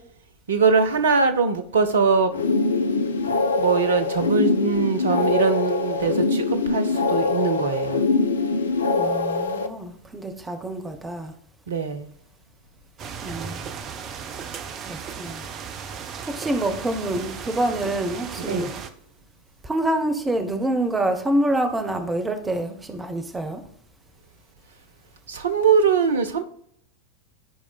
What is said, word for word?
이거를 하나로 묶어서 뭐 이런 전문점 이런 데서 취급할 수도 있는 거예요. 어, 근데 작은 거다. 네. 음, 혹시 뭐 그분, 그거는 혹시 네. 평상시에 누군가 선물하거나 뭐 이럴 때 혹시 많이 써요? 선물은 선